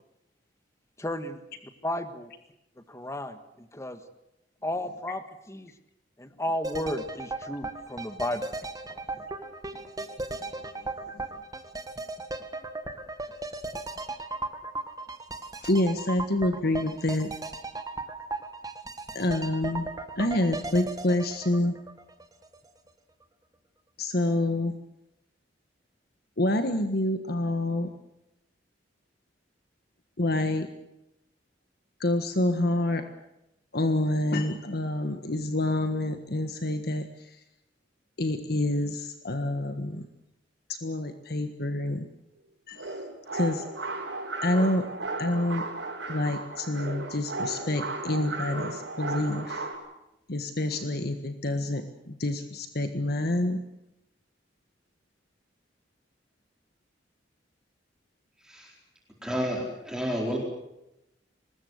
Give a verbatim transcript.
turning the Bible, the Quran, because all prophecies and all word is true from the Bible. Yes, I do agree with that. Um, I had a quick question. So, why do you all like go so hard on um, Islam and, and say that it is um, toilet paper? Because I don't, I don't like to disrespect anybody's belief, especially if it doesn't disrespect mine. Kind, kind. What